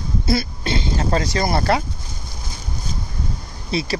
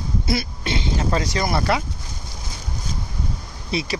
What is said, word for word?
aparecieron acá. ¿Y qué